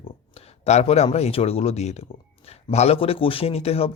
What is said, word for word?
তারপরে আমরা এঁচড়গুলো দিয়ে দেবো, ভালো করে কষিয়ে নিতে হবে।